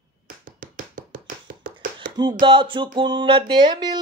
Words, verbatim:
దాచుకున్నదేమి